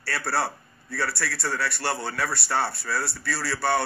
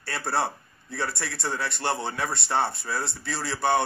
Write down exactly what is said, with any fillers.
amp it up. You got to take it to the next level. It never stops, man. That's the beauty about